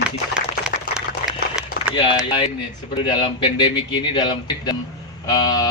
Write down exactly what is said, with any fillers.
Ya, ya ini seperti dalam pandemik ini, dalam dalam uh,